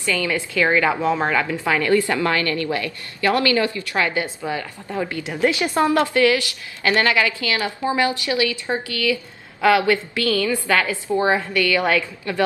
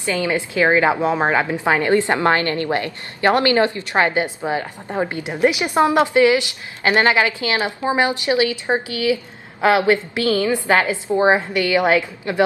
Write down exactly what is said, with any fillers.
same as carried at Walmart. I've been finding, at least at mine anyway. Y'all let me know if you've tried this, but I thought that would be delicious on the fish. And then I got a can of Hormel chili turkey uh, with beans. That is for the like